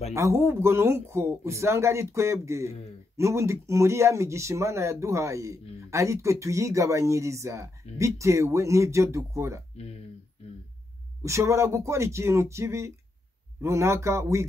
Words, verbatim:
ahubwo nuko usanga ari twebwe nubundi muri ya migisha Imana yaduhaye ari twe tuyigabanyiriza bitewe n'ibyo dukora. Ushobora gukora ikintu kibi runaka wiga